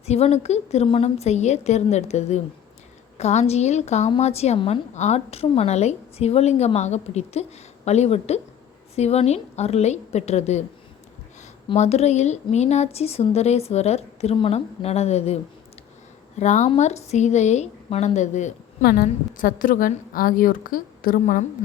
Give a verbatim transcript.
சிவனுக்கு திருமணம் செய்ய தேர்ந்தெடுத்தது. காஞ்சியில் காமாட்சி அம்மன் ஆற்று மணலை சிவலிங்கமாக பிடித்து வழிபட்டு சிவனின் அருளை பெற்றது. மதுரையில் மீனாட்சி சுந்தரேஸ்வரர் திருமணம் நடந்தது. ராமர் சீதையை மணந்தது. லக்ஷ்மணன் சத்ருகன் ஆகியோருக்கு திருமணம்